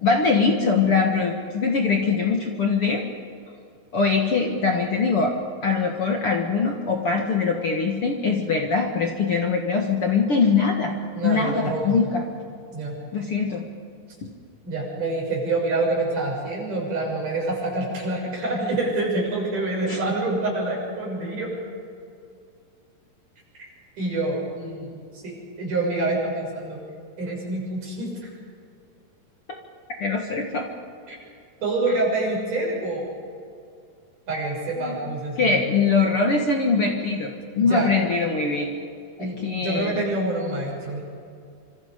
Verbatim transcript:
Banda Elite, per ejemplo, ¿tú qué te crees que yo me chupo el dedo? O es que también te digo, a lo mejor alguno o parte de lo que dicen es verdad, pero es que yo no me creo absolutamente nada, nada, nada nunca. Ya. Lo siento. Ya, me dice, tío, mira lo que me estás haciendo, en plan, no me dejas sacarte a la calle, te tengo que ver de madrugada escondido. Y yo, mmm, sí, yo en mi cabeza pensando, eres mi putita. Que no sepa. Todo lo que hacéis ustedes, pues, para que sepa cómo se Que los roles se han invertido. Ya. He aprendido muy bien. Es que... Yo creo que he tenido buenos maestros.